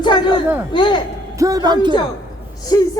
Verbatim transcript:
자료를 왜 당적 신상